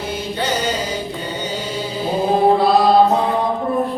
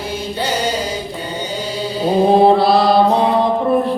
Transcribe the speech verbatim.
जय जय ओ Ram.